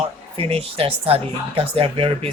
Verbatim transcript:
finish their study because they are very busy.